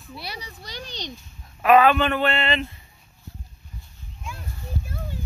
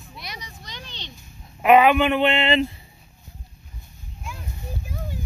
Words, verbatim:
Hannah's winning. Oh, I'm gonna win.